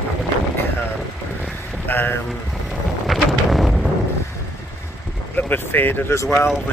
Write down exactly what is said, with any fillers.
Um, a little bit faded as well.